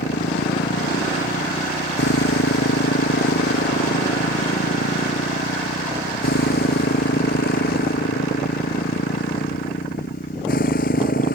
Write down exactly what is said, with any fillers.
(no speech)